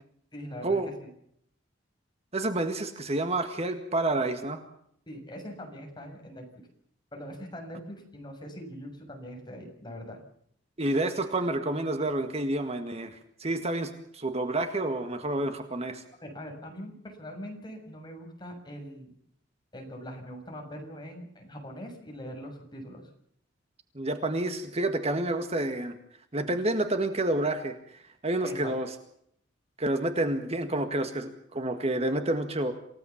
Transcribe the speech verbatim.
Sí, la verdad es que Oh, sí. eso me dices que se llama Hell Paradise, ¿no? Sí, ese también está en, en Netflix. Perdón, ese está en Netflix y no sé si Jujutsu también esté ahí, la verdad. ¿Y de estos cuál me recomiendas verlo? ¿En qué idioma? ¿En, eh, sí, está bien su doblaje o mejor lo veo en japonés? A ver, a ver, a mí personalmente no me gusta el, el doblaje, me gusta más verlo en, en japonés y leer los subtítulos. En japonés, fíjate que a mí me gusta, eh, dependiendo también qué doblaje. Hay Ok, unos que vale. los, que los meten bien, como que los que, como que le meten mucho